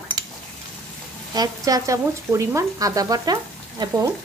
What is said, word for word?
এক চা চামচ পরিমাণ আদা বাটা এবং